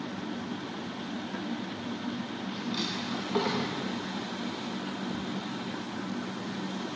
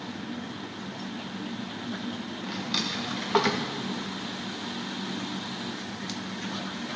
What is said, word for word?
(no speech)